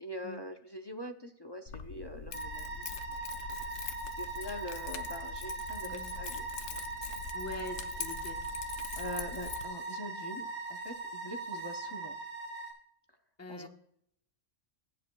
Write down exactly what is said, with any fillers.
et Mmh. heu, je me suis dit: «Ouais, peut-être que ouais, c'est lui, heu, l'homme de ma vie, peut-être qu'un jour je» et au final, heu, ben, j'ai eu plein de red flags, tu vois? Ouais, c'était lesquels? Heu, bah, alors déjà d'une, en fait, il voulait qu'on se voit souvent. On se Heu